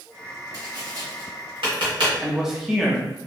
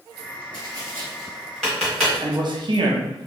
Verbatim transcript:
And what's here